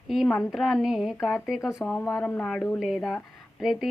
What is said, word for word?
ఈ మంత్రాన్ని కార్తీక సోమవారం నాడు లేదా ప్రతి